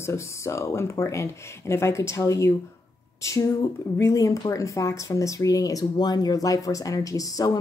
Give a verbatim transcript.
So, so important. And if I could tell you two really important facts from this reading is one, your life force energy is so important.